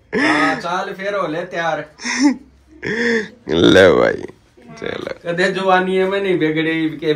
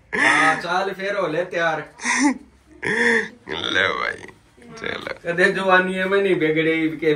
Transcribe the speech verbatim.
चल फिर हो ले तैयार। ले भाई चलो, कदे जवानी में नहीं बिगड़ी के